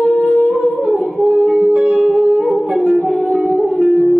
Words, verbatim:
(no speech)